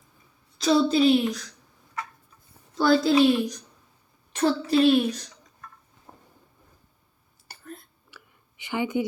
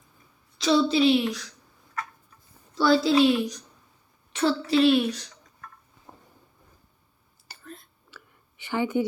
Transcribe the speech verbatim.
চৌত্রিশ, পঁয়ত্রিশ, ছত্রিশ, সাঁইত্রিশ।